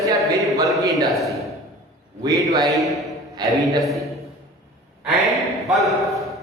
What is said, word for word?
are very bulky industry. Weight wise, heavy industry, and bulk